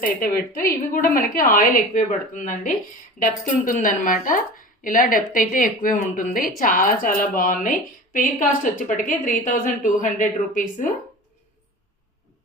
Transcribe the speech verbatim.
అయితే విడ్త్ ఇవి కూడా మనకి ఆయిల్ ఎక్కువే పడుతుందండి, డెప్త్ ఉంటుందన్నమాట. ఇలా డెప్త్ అయితే ఎక్కువే ఉంటుంది. చాలా చాలా బాగున్నాయి. Pair cost వచ్చేప్పటికీ three thousand two hundred rupees.